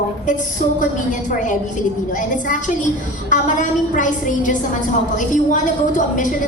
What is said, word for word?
It's so convenient for every Filipino, and it's actually uh, maraming price ranges naman sa Hong Kong. If you want to go to a Michelin